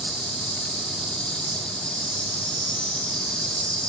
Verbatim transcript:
(no speech)